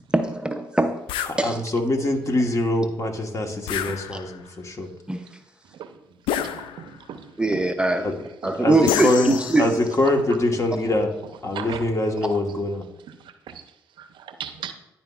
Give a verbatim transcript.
I'm submitting three zero Manchester City against Swansea for sure. Yeah, I, I as, the current, as the current prediction leader, I'm letting you guys know what's going on.